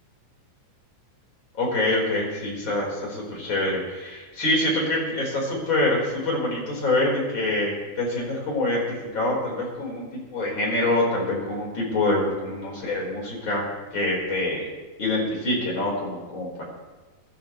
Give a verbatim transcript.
Ok, ok, sí, está, está súper chévere. Sí, siento que está súper, súper bonito saber de que te sientes como identificado tal vez con un tipo de género, tal vez con un tipo de, no sé, de música que te identifique, ¿no? Como, como para